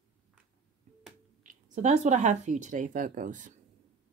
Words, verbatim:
So that's what I have for you today, Virgos.